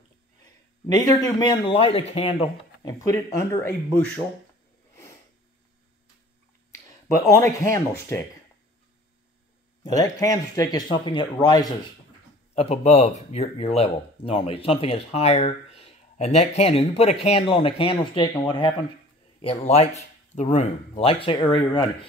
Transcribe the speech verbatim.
Neither do men light a candle and put it under a bushel, but on a candlestick. Now that candlestick is something that rises up above your, your level normally. It's something that's higher. And that candle, you put a candle on a candlestick and what happens? It lights the room, lights the area around it.